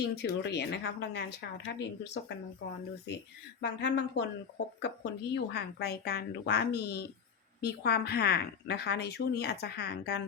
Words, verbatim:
คิงถือเหรียญนะคะพลังงานชาวธาตุดินพฤษภกันมังกรดูสิบางท่านบางคนคบกับคนที่อยู่ห่างไกลกันหรือว่ามีมีความห่างนะคะในช่วงนี้อาจจะห่างกัน